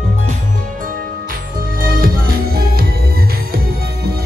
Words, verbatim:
(no speech)